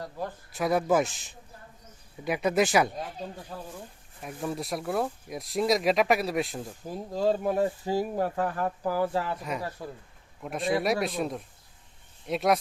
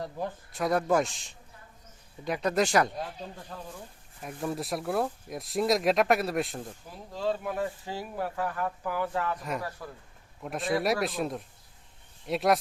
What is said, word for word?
ছয় দাঁত বয়স। এটা একটা দেশাল, একদম দেশাল গরু, একদম দেশাল গরু। এর সিংয়ের গেটআপটা কিন্তু বেশ সুন্দর, সুন্দর মানে সিং মাথা হাত পা যা আছে গোটা শরীর, গোটা শরীরে বেশ সুন্দর। এ ক্লাস